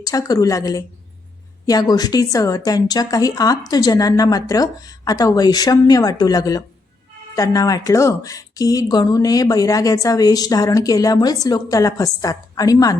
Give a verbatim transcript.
इच्छा करू लागले. या गोष्टीचं त्यांच्या काही आप्तजनांना मात्र आता वैषम्य वाटू लागलं. त्यांना वाटलं की गणूने बैराग्याचा वेश धारण केल्यामुळेच लोक त्याला फसतात आणि मान